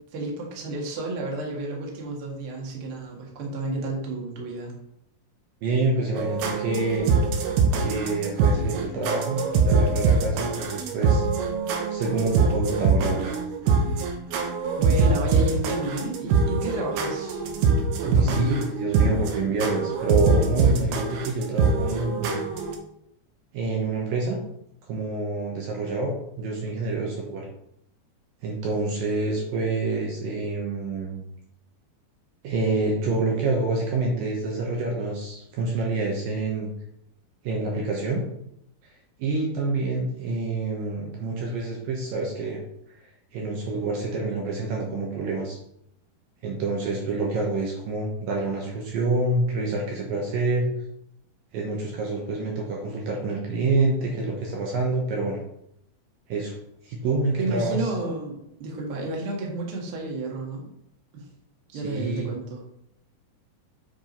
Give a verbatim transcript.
Feliz porque salió el sol, la verdad llovió los últimos dos días, así que nada, pues cuéntame qué tal tu, tu vida. Bien, pues imagínate que, que acabé de salir del trabajo, ya me voy a la casa, entonces pues estoy como un poco agotado, la verdad. Bueno, vaya, ya entiendo. ¿Y, y qué trabajas? Pues sí, Dios mío, por fin viernes, pero no, imagínate que yo trabajo en, en una empresa como desarrollador, yo soy ingeniero de software. Entonces, pues em, eh, yo lo que hago básicamente es desarrollar nuevas funcionalidades en, en la aplicación y también em, muchas veces, pues sabes que en un software se terminan presentando como problemas. Entonces, pues lo que hago es como darle una solución, revisar qué se puede hacer. En muchos casos, pues me toca consultar con el cliente, qué es lo que está pasando, pero bueno, eso. ¿Y tú en qué trabajas? Imagino, disculpa, imagino que es mucho ensayo y error, ¿no? Ya te, te Sí, cuento.